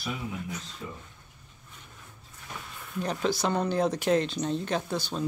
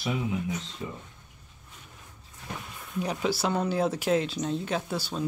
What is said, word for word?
Boom in this stuff. You gotta put some on the other cage. Now you got this one